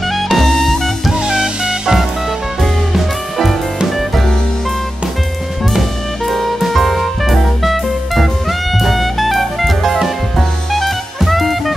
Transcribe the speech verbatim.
(no speech)